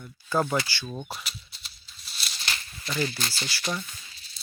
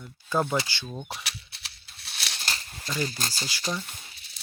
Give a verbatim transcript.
кабачок, редисочка,